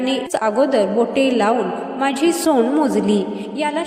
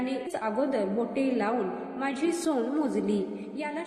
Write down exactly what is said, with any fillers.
अगोदर बोटे लावून माझी सोन मोजली. याला